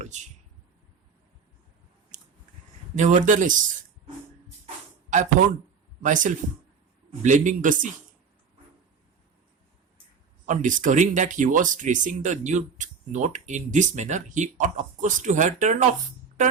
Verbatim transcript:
Nevertheless, I found myself blaming Gussie on discovering that he was tracing the new note in this manner. He ought, of course, to have turned off